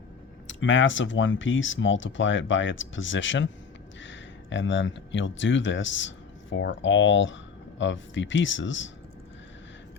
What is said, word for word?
mass of one piece, multiply it by its position, and then you'll do this for all of the pieces.